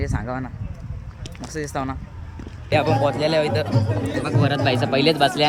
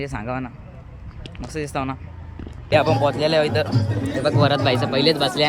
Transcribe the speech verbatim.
ते सांगावा ना, मस्त दिसताव ना. ते आपण पोचलेलं आहे इथं. बघ वरात बाईचं पहिलेच बसल्या.